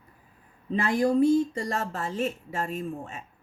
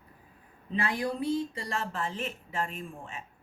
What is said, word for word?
Naomi telah balik dari Moab.